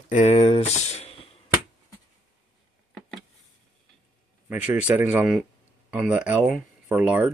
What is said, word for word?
is make sure your settings on on the L for large.